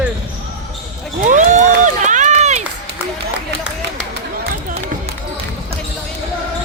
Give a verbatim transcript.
Woo!